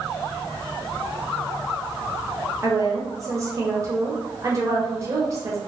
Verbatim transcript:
I will, says King O'Toole, and you're welcome to it, says